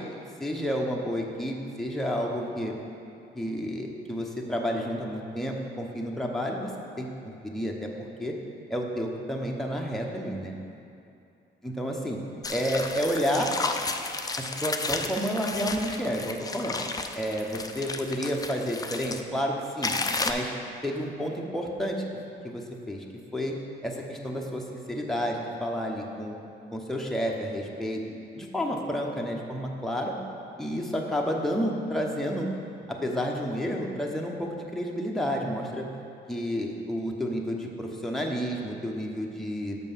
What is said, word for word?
seja uma boa equipe, seja algo que que que você trabalhe junto há muito tempo, que confie no trabalho, você tem que conferir, até porque é o teu que também está na reta ali, né. Então assim, é é olhar a situação como ela realmente é, igual eu tô falando. Eh, você poderia fazer diferente? Claro que sim, mas teve um ponto importante que você fez, que foi essa questão da sua sinceridade, de falar ali com com o seu chefe a respeito, de forma franca, né, de forma clara, e isso acaba dando trazendo, apesar de um erro, trazendo um pouco de credibilidade, mostra que o teu nível de profissionalismo, o teu nível de